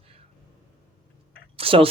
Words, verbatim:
So